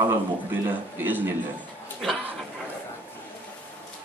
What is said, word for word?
المقبلة بإذن الله.